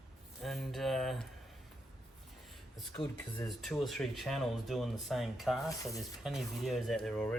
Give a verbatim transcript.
And uh, it's good because there's two or three channels doing the same car, so there's plenty of videos out there already.